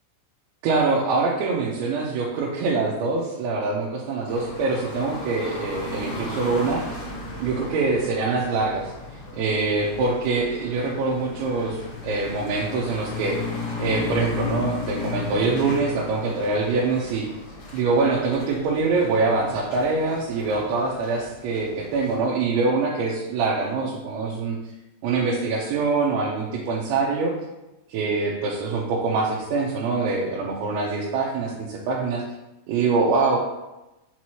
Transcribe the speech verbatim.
Claro, ahora que lo mencionas, yo creo que las dos, la verdad me gustan las dos, pero si tengo que eh, elegir solo una, yo creo que serían las largas. Eh, porque yo recuerdo muchos eh, momentos en los que, eh, por ejemplo, ¿no? Te comento, hoy es lunes, la tengo que entregar el viernes y digo, bueno, tengo tiempo libre, voy a avanzar tareas y veo todas las tareas que, que tengo, ¿no? Y veo una que es larga, ¿no? Supongamos un- una investigación o algún tipo de ensayo que pues es un poco más extenso, ¿no? De a lo mejor unas diez páginas, quince páginas, y digo, wow.